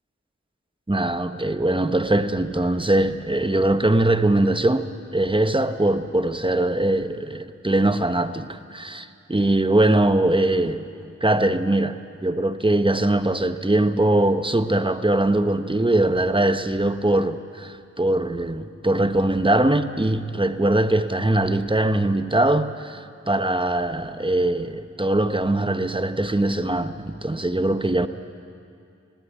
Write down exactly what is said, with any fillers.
Ah, ok, bueno, perfecto. Entonces, eh, yo creo que mi recomendación es esa por, por ser eh, pleno fanático. Y bueno, eh, Katherine, mira, yo creo que ya se me pasó el tiempo súper rápido hablando contigo y de verdad agradecido por, por, por recomendarme y recuerda que estás en la lista de mis invitados para eh, todo lo que vamos a realizar este fin de semana. Entonces yo creo que ya